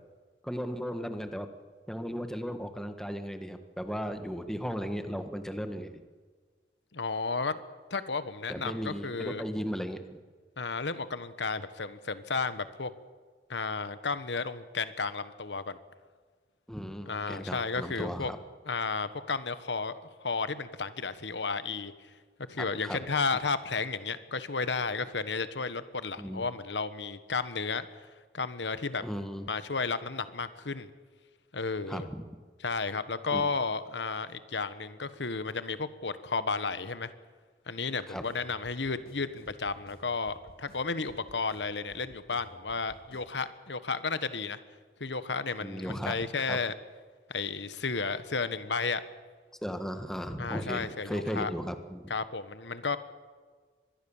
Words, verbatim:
ก็เริ่มเริ่มแล้วเหมือนกันแต่ว่ายังไม่รู้ว่าจะเริ่มออกกำลังกายยังไงดีครับแบบว่าอยู่ที่ห้องอะไรเงี้ยเราควรจะเริ่มยังไงดีอ๋อก็ถ้าเกิดว่าผมแนะนำก็แบบไม่มีคือไม่ต้องไปยิมอะไรเงี้ยอ่าเริ่มออกกำลังกายแบบเสริมเสริมสร้างแบบพวกอ่ากล้ามเนื้อตรงแกนกลางลำตัวก่อนอืมอ่าแกนกลาใช่งก็คือลำตัวพวกครับอ่าพวกกล้ามเนื้อคอคอที่เป็นภาษาอังกฤษอะ ซี โอ อาร์ อี ก็คือแบบอย่างครับครับเช่นท่าท่าแพลงก์อย่างเงี้ยก็ช่วยได้ก็คืออันเนี้ยจะช่วยลดปวดหลังเพราะว่าเหมือนอืมเรามีกล้ามเนื้อกล้ามเนื้อที่แบบอืมมาช่วยรับน้ำหนักมากขึ้นเออครับใช่ครับแล้วก็อืมอ่าอีกอย่างหนึ่งก็คือมันจะมีพวกปวดคอบ่าไหล่ใช่ไหมอันนี้เนี่ยผมครับก็แนะนำให้ยืดยืดเป็นประจำแล้วก็ถ้าเกิดว่าไม่มีอุปกรณ์อะไรเลยเนี่ยเล่นอยู่บ้านผมว่าโยคะโยคะก็น่าจะดีนะคือโยคะเนี่ยมันอืมโยคะมันใช้แค่ครับไอเสื่อเสื่อหนึ่งใบอ่ะเสื้ออ่าอ่าอ่าโอเคใช่เสื่อเคยเคยโยคะเห็นอยู่ครับครับผมมันมันก็